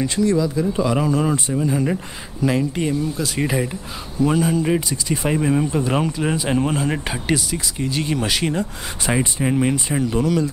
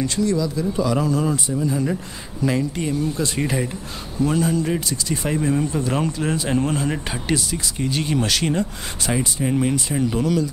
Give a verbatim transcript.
Dimension की बात करें तो around around seven hundred ninety M M का सीट हाइट है, one hundred sixty five M M का ground clearance and one hundred thirty six के जी की मशीन है। साइड स्टैंड मेन स्टैंड दोनों मिलते हैं।